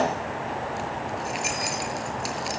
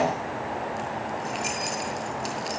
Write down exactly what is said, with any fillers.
(no speech)